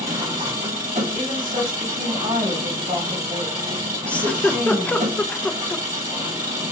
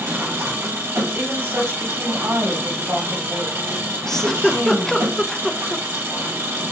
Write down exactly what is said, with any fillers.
Even such between eyes is about the worst.